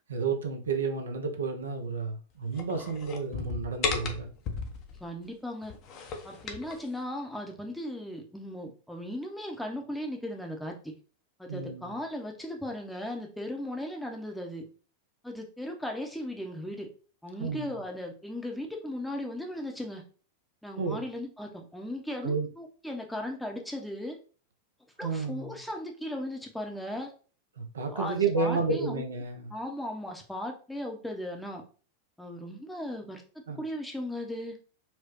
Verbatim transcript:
ஏதோ ஒருத்தவங்க பெரியவங்க நடந்து போயிருந்தா, ஒரு ரொம்ப அசம்பாவிதம் ஒண்ணு நடந்திருக்குங்க. கண்டிப்பாங்க. அப்ப என்னாச்சுன்னா, அது வந்து மொ இன்னுமே என் கண்ணுக்குள்ளேயே நிக்குதுங்க அந்த காட்சி. அது அது ம். கால வச்சது பாருங்க, அந்த தெரு முனையில நடந்தது அது. அது தெரு கடைசி வீடு எங்க வீடு. அங்க ஆமா. அத எங்க வீட்டுக்கு முன்னாடி வந்து விழுந்துச்சுங்க. நாங்க ஓ! மாடியிலருந்து பார்த்தோம். அங்கேருந்து அது தூக்கி அந்த கரண்ட் அடிச்சது, அவ்ளோ ஆ ஃபோர்ஸா வந்து கீழ விழுந்துச்சு பாருங்க. அ பார்க்கறதுக்கே பயமா ஸ்பாட்லயே அவுட். இருந்திருக்குமேங்க. ஆமா, ஆமா. ஸ்பாட்லயே அவுட் அது ஆனா. அ ரொம்ப அ வருத்தத்துக்குரிய விஷயங்க அது.